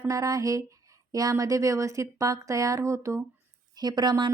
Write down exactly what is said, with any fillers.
टाकणार आहे. यामध्ये व्यवस्थित पाक तयार होतो. हे प्रमाण